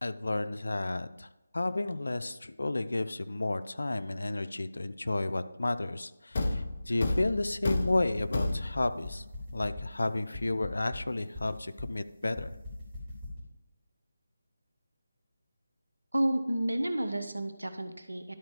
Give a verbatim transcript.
I've learned that having less truly gives you more time and energy to enjoy what matters. Do you feel the same way about hobbies? Like having fewer actually helps you commit better? Oh, minimalism definitely